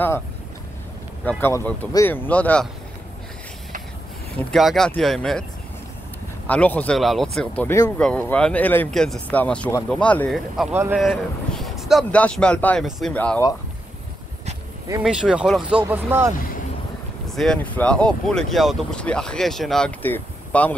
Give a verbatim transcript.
גם כמה דברים טובים, לא יודע. התגעגעתי האמת. אני לא חוזר לעלות סרטונים כמובן, אלא אם כן זה סתם משהו רנדומלי, אבל uh, סתם דש מ-אלפיים עשרים וארבע. אם מישהו יכול לחזור בזמן, זה יהיה נפלא. או, בול הגיע האוטובוס שלי אחרי שנהגתי פעם